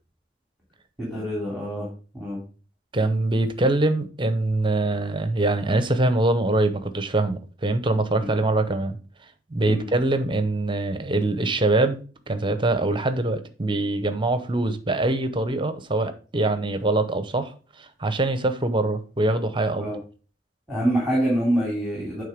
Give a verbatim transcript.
ايه ده ايه ده اه اه. كان بيتكلم ان يعني انا لسه فاهم الموضوع من قريب، ما كنتش فاهمه، فهمته لما اتفرجت عليه مره كمان. مم. بيتكلم ان ال- الشباب كان ساعتها او لحد دلوقتي بيجمعوا فلوس باي طريقه، سواء يعني غلط او صح، عشان يسافروا بره وياخدوا حياه افضل. اه، اهم حاجة ان هم ي-